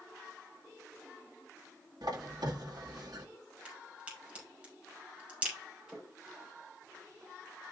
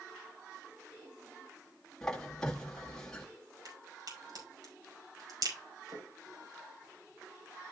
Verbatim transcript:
(no speech)